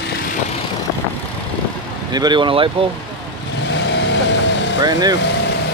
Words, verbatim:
Anybody want a light pole? Brand new.